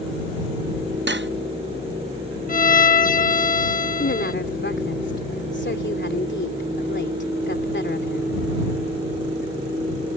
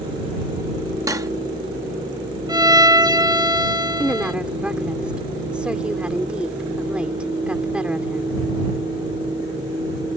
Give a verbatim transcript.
In the matter of the breakfast, Sir Hugh had indeed, of late, got the better of him.